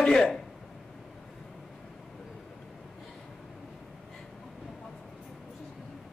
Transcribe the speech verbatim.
dia.